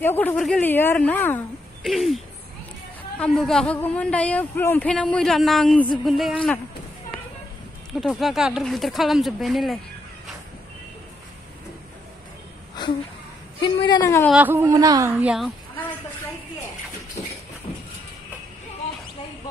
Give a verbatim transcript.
या गथ'फोर गेलेयो आरो ना आंबो गाखोगौमोन दायो लंपेन्टआ मैला नांजोबगोनलै आंना गथ'फ्रा गादर गुदर खालामजोब्बाय नालाय फिन मैला नाङाबा गाखोगौमोन आं बेयाव